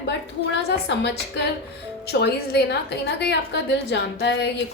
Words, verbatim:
But थोड़ा सा समझकर चॉइस लेना। कहीं ना कहीं आपका दिल जानता है ये